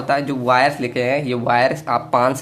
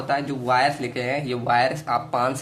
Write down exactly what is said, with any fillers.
होता है जो वायर्स लेके हैं, ये वायर्स आप पाँच